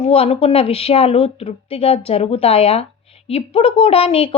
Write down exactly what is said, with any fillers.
నువ్వు అనుకున్న విషయాలు తృప్తిగా జరుగుతాయా? ఇప్పుడు కూడా నీకు